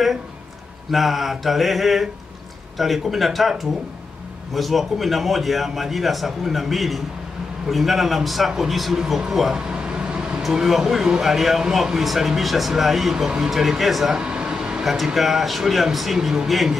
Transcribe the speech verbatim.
Na tarehe tarehe kumi na tatu mwezi wa kumi na moja majira ya saa kumi na mbili, kulingana na msako jinsi ulivyokuwa, mtuhumiwa huyu aliamua kuisalimisha silaha hii kwa kuitelekeza katika shule ya msingi Lugenge.